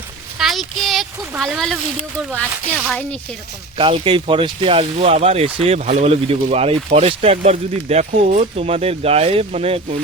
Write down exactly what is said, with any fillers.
কালকে খুব ভালো ভালো ভিডিও করব, আজকে হয়নি সেরকম। কালকে এই ফরেস্টে আসবো, আবার এসে ভালো ভালো ভিডিও করবো। আর এই ফরেস্টটা একবার যদি দেখো তোমাদের গায়ে মানে